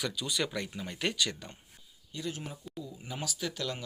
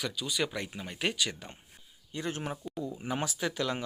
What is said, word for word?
ఒకసారి చూసే ప్రయత్నం అయితే చేద్దాం. ఈరోజు మనకు నమస్తే తెలంగాణ